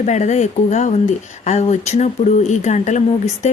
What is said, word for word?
బెడద ఎక్కువగా ఉంది. అవి వచ్చినప్పుడు ఈ గంటలు మోగిస్తే